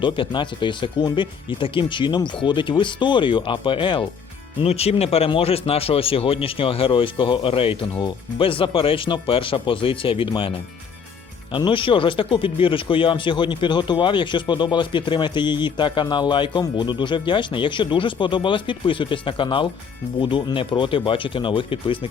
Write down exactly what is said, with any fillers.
до п'ятнадцятої секунди і таким чином входить в історію А Пе Ел. Ну чим не переможець нашого сьогоднішнього геройського рейтингу? Беззаперечно перша позиція від мене. Ну що ж, ось таку підбірочку я вам сьогодні підготував. Якщо сподобалось, підтримайте її та канал лайком, буду дуже вдячний. Якщо дуже сподобалось, підписуйтесь на канал, буду не проти бачити нових підписників.